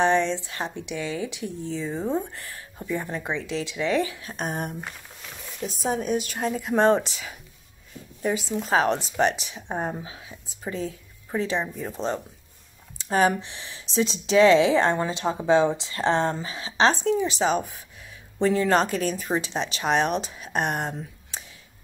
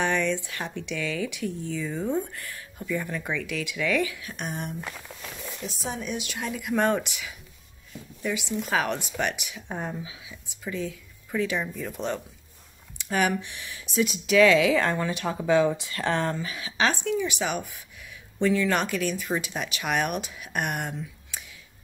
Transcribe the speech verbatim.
Guys, happy day to you. Hope you're having a great day today. Um, the sun is trying to come out. There's some clouds, but um, it's pretty pretty darn beautiful out. Um, so today I want to talk about um, asking yourself when you're not getting through to that child, um,